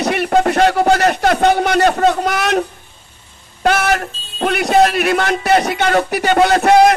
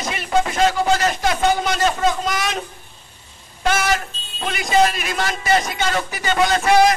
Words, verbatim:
শিল্প বিষয়ক উপদেষ্টা সালমান এফ রহমান তার পুলিশের রিমান্ডে স্বীকারোক্তিতে বলেছে